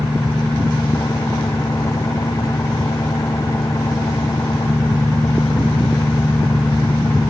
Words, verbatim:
(no speech)